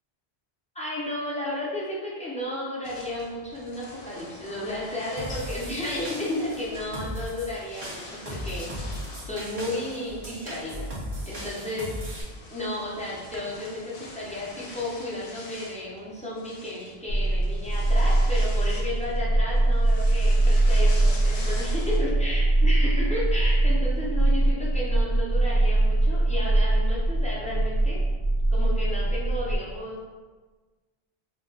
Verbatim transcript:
Ay, no, la verdad que siento que no duraría mucho en un apocalipsis, o sea, sea de lo que sea, yo siento que no, no duraría mucho porque soy muy distraída. Entonces, no, o sea, yo, yo siento que estaría tipo cuidándome de un zombie que vi que venía atrás, pero por ir viendo hacia atrás no veo que enfrente hay otro. Entonces, entonces no, yo siento que no, no duraría mucho y además, o sea, realmente como que no tengo, digamos,